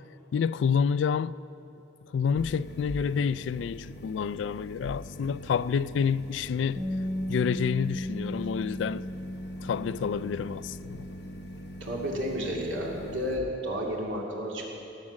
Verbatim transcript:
Yine kullanacağım kullanım şekline göre değişir, ne için kullanacağıma göre. Aslında tablet benim işimi göreceğini düşünüyorum. O yüzden tablet alabilirim aslında. Tablet en güzeli ya. Bir de daha yeni markalar çıkıyor.